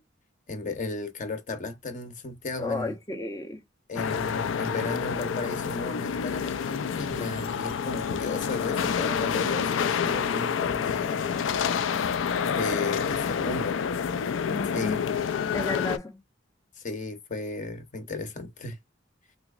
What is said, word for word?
En ve- el calor te aplasta en Santiago, Ay, en, sí. en, en verano en Valparaíso no es tan así, pues, y es como curioso el hecho de que Valparaíso ha sido súper importante de, de ese mundo. Sí, Es verdad eso. sí, fue, fue interesante.